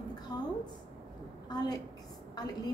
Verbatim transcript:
The Carls, Alex, Alec Lee.